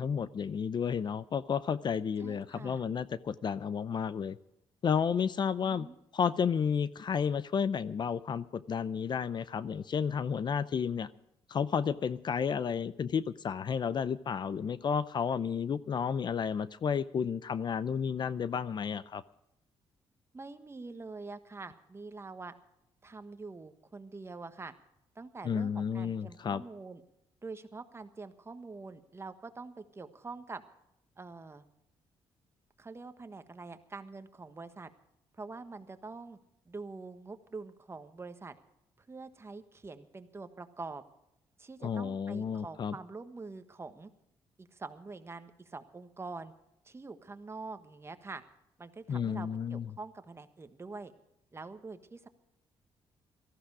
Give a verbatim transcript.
ทั้งหมดอย่างงี้ด้วยเนาะก็ก็เข้าใจดีใช่เลยอะครับค่ะว่ามันน่าจะกดดันเอามากๆเลยแล้วไม่ทราบว่าอืมพอจะมีใครมาช่วยแบ่งเบาความกดดันนี้ได้ไหมครับอย่างเช่นทางหัวหน้าทีมเนี่ยเขาพอจะเป็นไกด์อะไรเป็นที่ปรึกษาให้เราได้หรือเปล่าหรือไม่ก็เขาอะมีลูกน้องมีอะไรมาช่วยคุณทำงานนู่นนี่นั่นได้บ้างไหมอะครับไม่มีเลยอะค่ะมีเราอะทำอยู่คนเดียวอะค่ะตั้งแต่อืเรื่องของการมเตรียมครับข้อมูลโดยเฉพาะการเตรียมข้อมูลเราก็ต้องไปเกี่ยวข้องกับเอ่อ เขาเรียกว่าแผนกอะไรอะการเงินของบริษัทเพราะว่ามันจะต้องดูงบดุลของบริษัทเพื่อใช้เขียนเป็นตัวประกอบที่อ๋อจะต้องไปขอครับความร่วมมือของอีกสองหน่วยงานอีกสององค์กรที่อยู่ข้างนอกอย่างเงี้ยค่ะมันก็อืทำให้เราไปเกี่ยวข้องมกับแผนกอื่นด้วยแล้วโดยที่ส